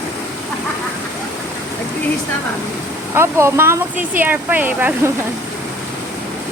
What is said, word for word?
Nagbihis naman. Opo, mga magsi-C R pa eh. Bago